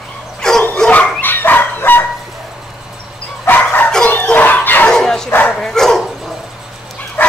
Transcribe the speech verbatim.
Let's see how she does over here.